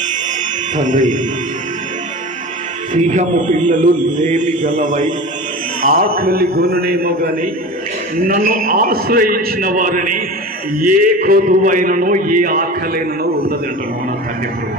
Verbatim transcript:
తండ్రి, సింహము పిల్లలు లేమి గలవై ఆకలి గొనునేమో గాని నన్ను ఆశ్రయించిన వారిని ఏ కొదువైనను ఏ ఆకలైనను ఉండదంటాను మన తండ్రి.